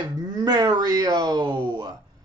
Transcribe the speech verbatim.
Mario.